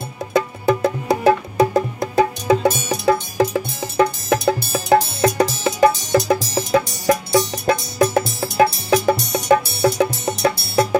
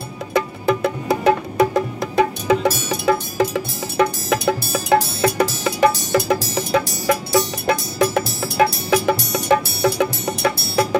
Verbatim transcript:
(no speech)